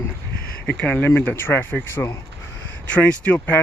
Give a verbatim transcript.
it kind of limit the traffic, so trains still pass